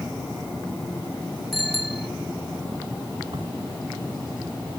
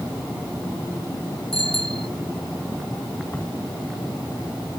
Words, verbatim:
(no speech)